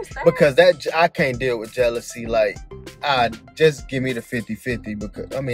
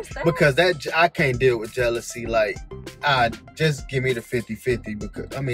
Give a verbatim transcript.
because that I can't deal with jealousy. Like, I just give me the fifty fifty because I mean.